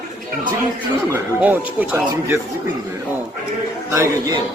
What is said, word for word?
지금 찍으신 거예요? 어, 찍고 있잖아. 아, 지금 계속 찍고 있는 거예요? 어. 나 이게